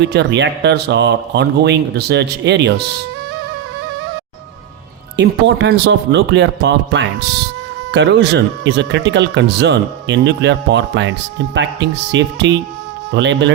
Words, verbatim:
future reactors are ongoing research areas. Importance of nuclear power plants. Corrosion is a critical concern in nuclear power plants, impacting safety, reliability,